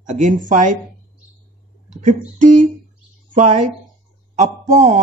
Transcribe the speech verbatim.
again five, fifty-five upon